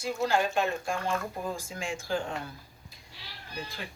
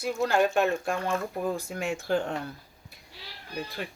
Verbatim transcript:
Si vous n'avez pas le cas, moi, vous pouvez aussi mettre euh, le truc.